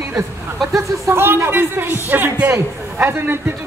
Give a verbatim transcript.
But this is something that we face every day as an indigenous